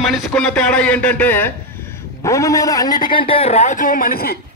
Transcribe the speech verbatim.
మనిషికున్న తేడా ఏంటంటే భూమి మీద అన్నిటికంటే రాజు మనిషి.